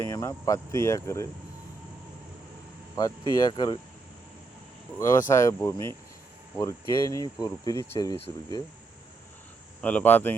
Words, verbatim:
பார்த்தீங்கன்னா பத்து ஏக்கரு பத்து ஏக்கரு விவசாய பூமி, ஒரு கேணி, ஒரு ஃப்ரீ சர்வீஸ் இருக்குது. அதில் பார்த்தீங்க